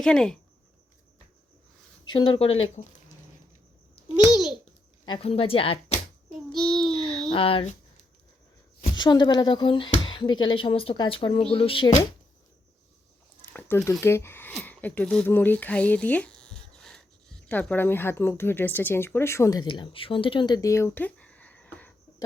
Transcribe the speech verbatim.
এখানে সুন্দর করে লেখো। এখন বাজে আট, আর সন্ধ্যাবেলা তখন বিকেলে সমস্ত কাজকর্মগুলো সেরে টুলটুলকে একটু দুধ মুড়ি খাইয়ে দিয়ে তারপর আমি হাত মুখ ধুয়ে ড্রেসটা চেঞ্জ করে সন্ধে দিলাম। সন্ধে টন্ধে দিয়ে উঠে